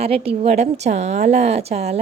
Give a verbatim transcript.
carrot ఇవ్వడం చాలా చాలా